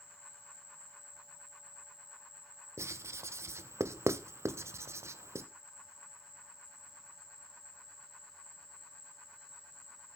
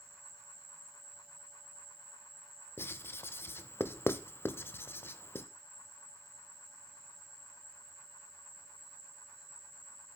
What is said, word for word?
(no speech)